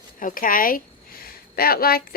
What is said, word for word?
Okay, about like